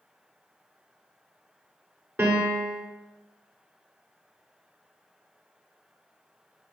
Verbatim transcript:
(no speech)